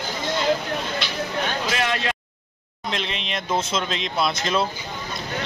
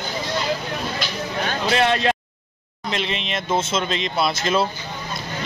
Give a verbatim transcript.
अरे आज मिल गई हैं दो सौ रुपये की पाँच किलो।